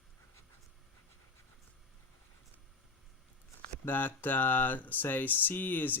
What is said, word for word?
that uh, say C is